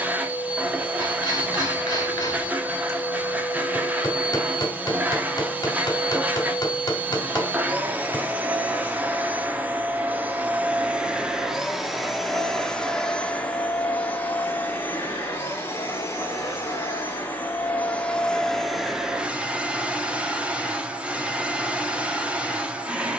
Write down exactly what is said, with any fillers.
(no speech)